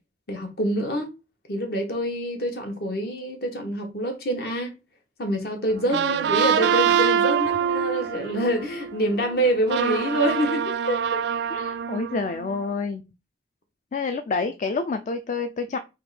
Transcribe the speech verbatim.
để học cùng nữa. Thì lúc đấy tôi tôi chọn khối tôi chọn học lớp chuyên A. Xong về sau tôi rớt, đấy là tôi, tôi, tôi rớt mất là niềm đam mê với môn lý luôn. Ôi giời ơi. Thế là lúc đấy, cái lúc mà tôi tôi tôi chọn